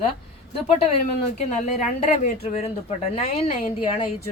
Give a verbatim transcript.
ദുപ്പട്ട വരുമ്പോൾ നോക്കി നല്ല രണ്ടര മീറ്റർ വരും ദുപ്പട്ട. നയൻ നയൻറ്റി ആണ് ഈ